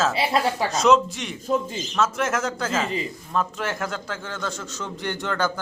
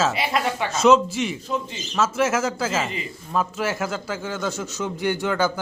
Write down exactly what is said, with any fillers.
সবজি সবজি মাত্র এক হাজার টাকা, মাত্র এক হাজার টাকা করে দর্শক সবজি এই জোড়াটা আপনার